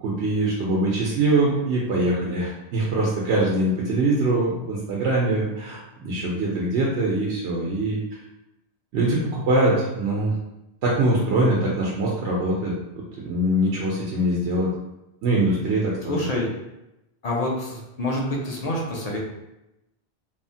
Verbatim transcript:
Купи, чтобы быть счастливым, и поехали. И просто каждый день по телевизору, в "Инстаграме", еще где-то, где-то, и всё. И люди покупают. Ну, так мы устроены, так наш мозг работает. Тут ничего с этим не сделать. Ну, и индустрия так сложилась. Слушай, а вот, может быть, ты сможешь посове